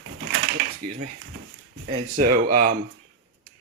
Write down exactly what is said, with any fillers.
excuse me. And so um,